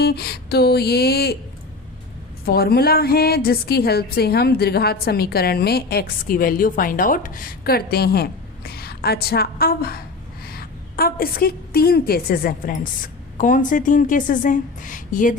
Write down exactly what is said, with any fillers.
तो ये फॉर्मूला है जिसकी हेल्प से हम द्विघात समीकरण में x की वैल्यू फाइंड आउट करते हैं। अच्छा, अब अब इसके तीन केसेस हैं फ्रेंड्स। कौन से तीन केसेस हैं? यदि